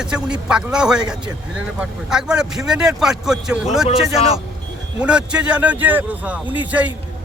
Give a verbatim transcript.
উনি পাগলা হয়ে গেছেন, একবারে ভিলেনের পাঠ করছে। মনে হচ্ছে যেন মনে হচ্ছে যেন যে উনি সেই